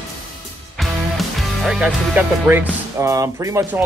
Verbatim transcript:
All right, guys, so we got the brakes um, pretty much all